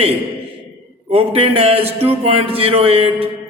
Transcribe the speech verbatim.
obtained as two point zero eight